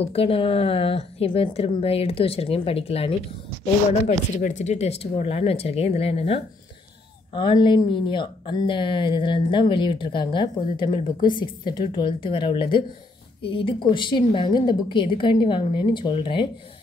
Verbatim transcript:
புக்கை நான் இப்போ திரும்ப எடுத்து வச்சுருக்கேன் படிக்கலான்னு. ஒவ்வொன்றா படிச்சுட்டு படிச்சுட்டு டெஸ்ட்டு போடலான்னு வச்சுருக்கேன். இதில் என்னென்னா ஆன்லைன் மீனியா அந்த இதில் தான் வெளியிட்டிருக்காங்க. பொது Tamil book sixth to twelfth வரை உள்ளது. இது கொஸ்டின் பேங்க். இந்த புக்கு எதுக்காண்டி வாங்கினேன்னு சொல்கிறேன்.